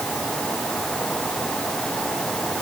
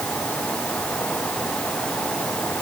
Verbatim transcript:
(no speech)